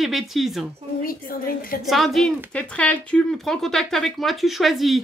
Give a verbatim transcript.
Des bêtises. Oui, Sandrine, très Sandrine, Tétrel, tu me prends contact avec moi, tu choisis.